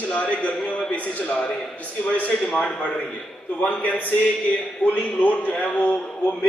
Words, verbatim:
चला रहे, गर्मियों में एसी चला रहे हैं, जिसकी वजह से डिमांड बढ़ रही है। तो वन कैन से कि कूलिंग लोड जो है वो वो